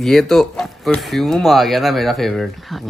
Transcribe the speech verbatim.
ये तो परफ्यूम आ गया ना मेरा फेवरेट। हाँ,